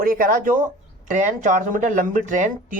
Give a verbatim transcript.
और ये कह रहा जो ट्रेन चार सौ मीटर लंबी ट्रेन